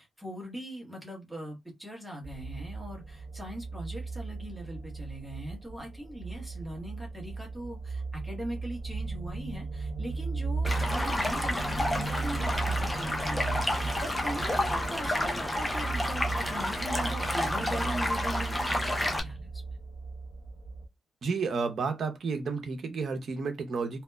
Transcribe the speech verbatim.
Four D मतलब pictures आ गए हैं और साइंस प्रोजेक्ट्स अलग ही लेवल पे चले गए हैं। तो आई थिंक येस लर्निंग का तरीका तो एकेडमिकली चेंज हुआ ही है, लेकिन जो अभी नई जनरेशन है वो यूट्यूब पे ज़्यादा देखती है। और कहीं न कहीं आपको ऐसा नहीं लगता कि मतलब टेक्नोलॉजी ओवरबेयरिंग हो गई है? आपका क्या ख़्याल है उसमें? जी अ, बात आपकी एकदम ठीक है कि हर चीज़ में टेक्नोलॉजी